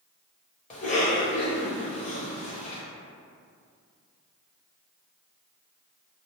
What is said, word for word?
(no speech)